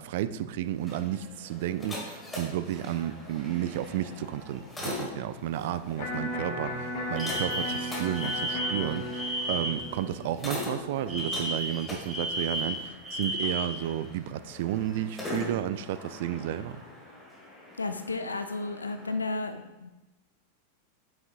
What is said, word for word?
freizukriegen und an nichts zu denken und wirklich an mich auf mich zu konzentrieren, auf meine Atmung, auf meinen Körper, meinen Körper zu fühlen und zu spüren. Ähm, kommt das auch manchmal vor? Also, dass wenn da jemand sitzt und sagt so, ja, nein, es sind eher so Vibrationen, die ich fühle, anstatt das Singen selber? Das gilt also, äh, wenn der